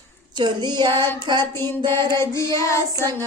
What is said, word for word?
चोलिया खातिन दरजिया संग